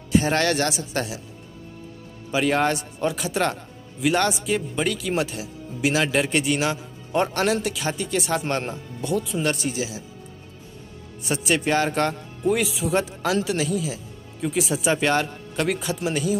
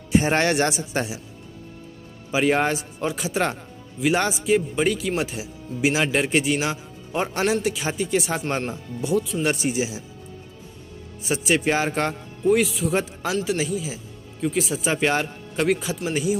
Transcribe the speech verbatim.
ठहराया जा सकता है। प्रयास और खतरा विलास के बड़ी कीमत है। बिना डर के जीना और अनंत ख्याति के साथ मरना बहुत सुंदर चीजें हैं। सच्चे प्यार का कोई सुखद अंत नहीं है, क्योंकि सच्चा प्यार कभी खत्म नहीं